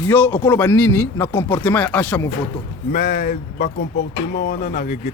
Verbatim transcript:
yo okoloba nini na comportement ya Acha Movoto? Mais ba comportement wana na regret